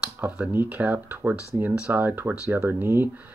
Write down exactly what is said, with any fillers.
of the kneecap towards the inside, towards the other knee.